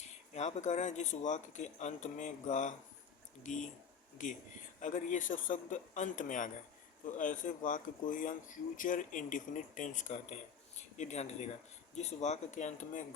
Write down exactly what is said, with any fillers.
यहाँ पे कह रहे हैं जिस वाक्य के अंत में गा, गी, गे, अगर ये सब शब्द अंत में आ गए तो ऐसे वाक्य को ही हम फ्यूचर इंडेफिनिट टेंस कहते हैं। ये ध्यान दीजिएगा, जिस वाक्य के अंत में